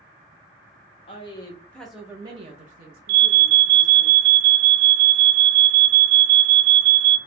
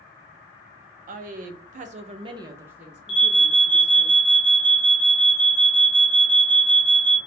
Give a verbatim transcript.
I pass over many other things peculiar to this oath.